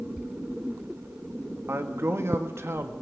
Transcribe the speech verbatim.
I'm going out of town.